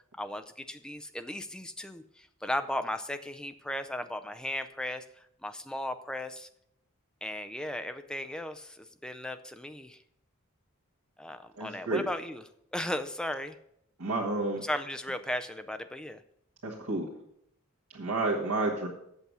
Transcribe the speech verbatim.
I wanted to get you these, at least these two, but I bought my second heat press. I done bought my hand press, my small press, and yeah, everything else has been up to me um, on That's that. What great. about you? Sorry, My um, sorry, I'm just real passionate about it, but yeah. That's cool. My my dream.